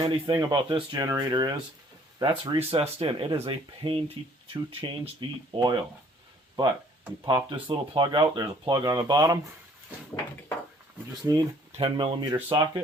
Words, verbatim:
handy thing about this generator is that's recessed in. It is a pain to, to change the oil. But you pop this little plug out. There's a plug on the bottom. You just need ten millimeter socket.